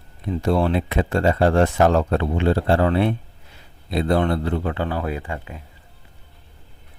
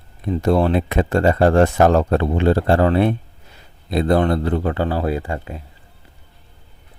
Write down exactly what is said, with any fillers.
কিন্তু অনেক ক্ষেত্রে দেখা যায় চালকের ভুলের কারণে এই ধরনের দুর্ঘটনা হয়ে থাকে।